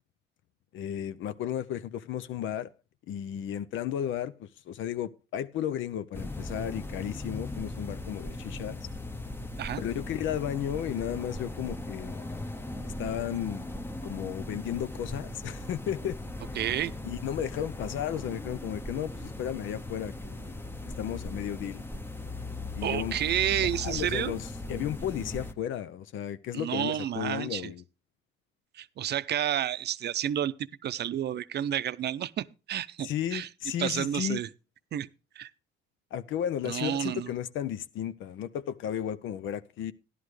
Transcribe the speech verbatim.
Eh, me acuerdo una vez, por ejemplo, fuimos a un bar y entrando al bar, pues, o sea, digo, hay puro gringo para empezar y carísimo. Fuimos a un bar como de chichas. Ajá. Pero yo quería ir al baño y nada más veo como que estaban como vendiendo cosas Ok. y no me dejaron pasar, o sea, me dijeron como de que no, pues espérame allá afuera que estamos a medio deal. Y era Ok, un, ¿es en literal, o sea, serio? los, y había un policía afuera, o sea, ¿qué es lo que no me No sacó de onda, manches. güey? O sea, acá este, haciendo el típico saludo de ¿qué onda, carnal? ¿no? Sí, Y sí, sí, sí. pasándose. Aunque bueno, la ciudad No, no, siento que no no. es tan distinta, ¿no te ha tocado igual como ver aquí?